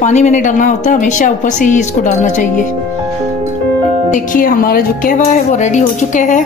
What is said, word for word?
पानी में नहीं डालना होता, हमेशा ऊपर से ही इसको डालना चाहिए। देखिए हमारा जो कहवा है वो रेडी हो चुके हैं।